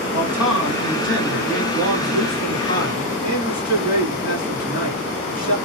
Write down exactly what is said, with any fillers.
while Todd and Tim made long use of the time and were still ready to pass them tonight.